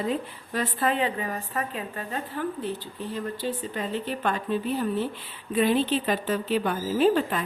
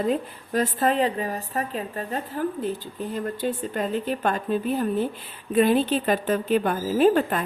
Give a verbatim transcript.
व्यवस्था या व्यवस्था के अंतर्गत हम ले चुके हैं। बच्चों, इससे पहले के पाठ में भी हमने गृहिणी के कर्तव्य के बारे में बताया।